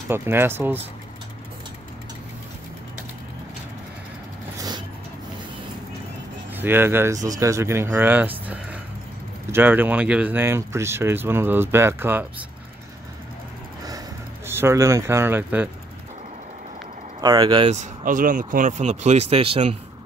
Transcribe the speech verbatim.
Fucking assholes. So yeah guys, those guys are getting harassed. The driver didn't want to give his name. Pretty sure he's one of those bad cops. Short-lived encounter like that. Alright guys, I was around the corner from the police station.